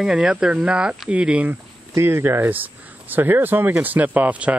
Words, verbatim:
And yet they're not eating these guys. So here's one we can snip off, child.